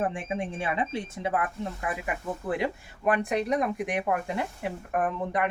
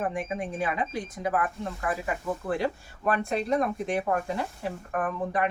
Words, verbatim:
വന്നേക്കുന്നത് ഇങ്ങനെയാണ്. പ്ലീറ്റ്സിൻ്റെ ഭാഗത്ത് നമുക്ക് ആ ഒരു കട്ട് വർക്ക് വരും. വൺ സൈഡിൽ നമുക്ക് ഇതേപോലെ തന്നെ മുന്താണി